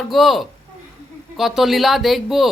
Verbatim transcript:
কত লীলা দেখবো।